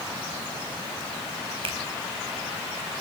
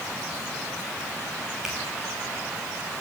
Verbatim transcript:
(no speech)